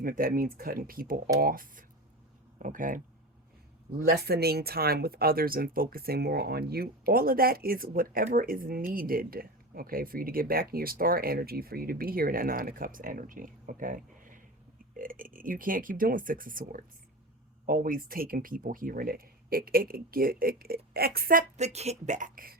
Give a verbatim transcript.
if that means cutting people off, okay? Lessening time with others and focusing more on you. All of that is whatever is needed, okay, for you to get back in your star energy, for you to be here in that Nine of Cups energy, okay? You can't keep doing Six of Swords, always taking people here and there. It, it, it, it, it, accept the kickback,